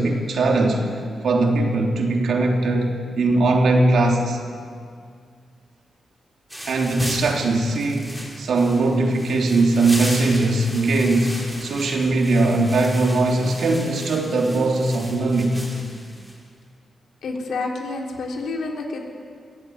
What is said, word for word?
big challenge for the people to be connected in online classes, and the distractions see some notifications and messages, games, social media, and background noises can disrupt the process of learning. Exactly, and especially when the kid